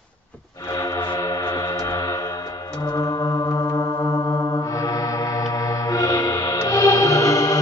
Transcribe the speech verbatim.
(no speech)